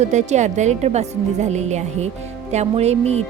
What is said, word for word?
स्वतःची अर्धा लिटर बासुंदी झालेली आहे, त्यामुळे मी